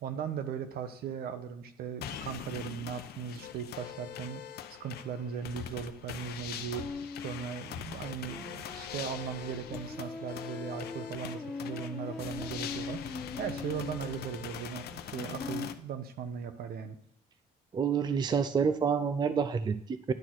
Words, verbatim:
Ondan da böyle tavsiye alırım işte, kanka derim ne yaptınız işte ilk başlarken, sıkıntılarınız, en büyük zorluklarınız neydi, sonra hani işte almamız gereken lisanslar, böyle alkol falan da satılıyor, onlara falan ne gerekiyor var. Her şeyi oradan hallederiz böyle. Bir akıl danışmanlığı yapar yani. Olur, lisansları falan onları da hallettik.